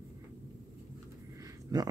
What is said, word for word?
No.